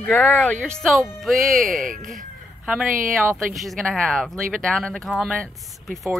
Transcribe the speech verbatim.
Girl, you're so big. How many of y'all think she's gonna have? Leave it down in the comments before